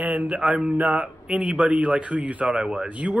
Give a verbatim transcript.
and I'm not anybody like who you thought I was. You were